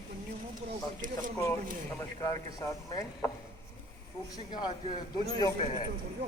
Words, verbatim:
बाकी सबको नमस्कार के साथ में बॉक्सिंग आज दो चीज़ों पे है।